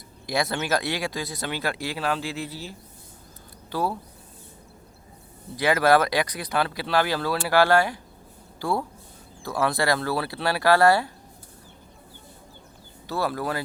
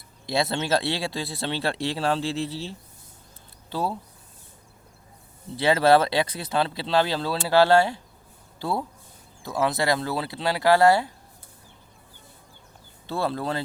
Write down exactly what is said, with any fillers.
यह समीकरण एक है तो इसे समीकरण एक नाम दे दीजिए। तो z बराबर x के स्थान पर कितना भी हम लोगों ने निकाला है, तो तो आंसर है हम लोगों ने कितना निकाला है, तो हम लोगों ने